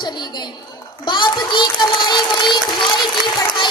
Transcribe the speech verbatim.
चली गई। बाप की कमाई गई, भाई की पढ़ाई